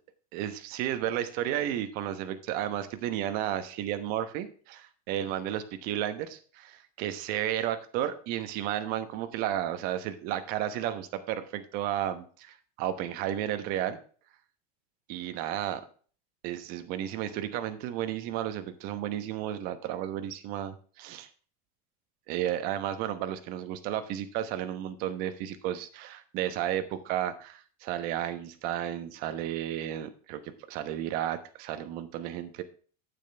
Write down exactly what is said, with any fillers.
Es, sí, es ver la historia y con los efectos, además que tenían a Cillian Murphy, el man de los Peaky Blinders, que es severo actor y encima del man como que la, o sea, se- la cara se le ajusta perfecto a, a Oppenheimer, el real. Y nada, es, es buenísima, históricamente es buenísima, los efectos son buenísimos, la trama es buenísima. Eh, además, bueno, para los que nos gusta la física, salen un montón de físicos de esa época. Sale Einstein, sale, creo que sale Dirac, sale un montón de gente.